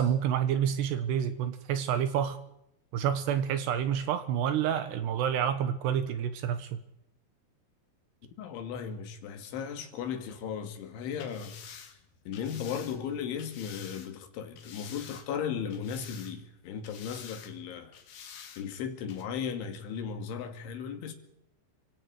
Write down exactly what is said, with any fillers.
ممكن واحد يلبس تي شيرت بيزك وانت تحسه عليه فخم، وشخص تاني تحسه عليه مش فخم، ولا الموضوع ليه علاقة بالكواليتي اللبس نفسه؟ لا والله مش بحسهاش كواليتي خالص، لا هي ان انت برضو كل جسم بتختار، المفروض تختار المناسب ليه. يعني انت مناسبك ال- الفت المعين هيخلي منظرك حلو، البسه.